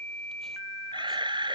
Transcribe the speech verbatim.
(no speech)